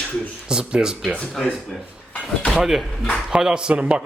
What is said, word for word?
Çıkıyoruz. Zıplaya zıplaya. Zıplaya zıplaya. Hadi. Hadi aslanım bak.